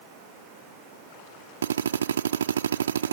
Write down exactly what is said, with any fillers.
(no speech)